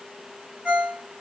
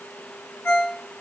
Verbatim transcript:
(no speech)